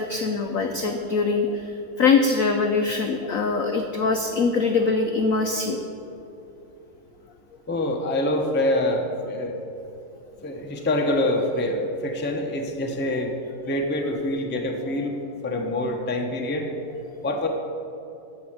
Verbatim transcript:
Fiction novel set during French Revolution. Uh, it was incredibly immersive. Oh, I love fra- fra- fra- historical uh, fra- fiction. It's just a great way to feel, get a feel for a more time period. What was